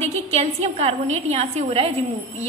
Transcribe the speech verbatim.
देखिए calcium carbonate यहाँ से हो रहा है रिमूव।